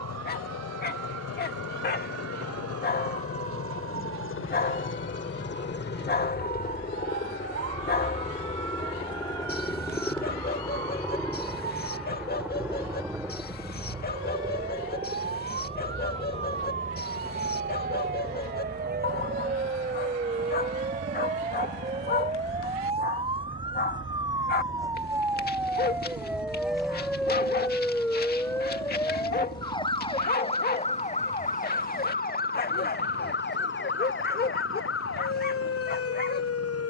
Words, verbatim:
(no speech)